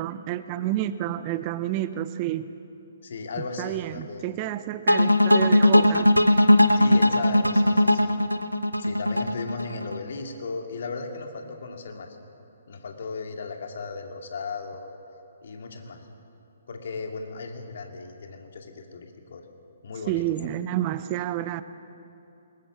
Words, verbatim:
El caminito, el caminito, sí. Sí, algo Está así. Está bien, algo que queda cerca del estadio de Boca. Sí, exacto, sí, sí, sí. Sí, también estuvimos en el Obelisco y la verdad es que nos faltó conocer más. Nos faltó ir a la Casa del Rosado y muchos más. Porque Buenos Aires es grande y tiene muchos sitios turísticos muy Sí, bonitos. es demasiado grande.